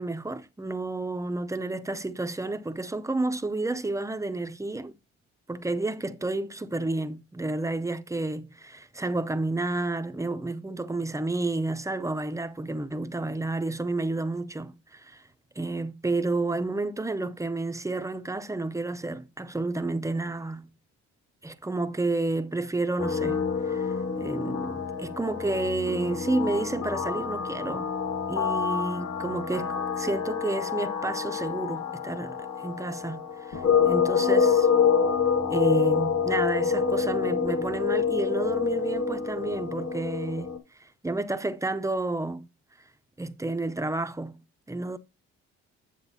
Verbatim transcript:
mejor no, no tener estas situaciones porque son como subidas y bajas de energía, porque hay días que estoy súper bien, de verdad, hay días que salgo a caminar, me, me junto con mis amigas, salgo a bailar porque me gusta bailar y eso a mí me ayuda mucho. Eh, pero hay momentos en los que me encierro en casa y no quiero hacer absolutamente nada. Es como que prefiero, no sé, em, es como que sí, me dicen para salir, no quiero. Y como que siento que es mi espacio seguro estar en casa. Entonces, eh, nada, esas cosas me, me ponen mal. Y el no dormir bien, pues también, porque ya me está afectando este, en el trabajo. El no